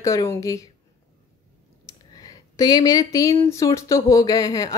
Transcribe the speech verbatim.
करूँगी। तो ये मेरे तीन सूट्स तो हो गए हैं।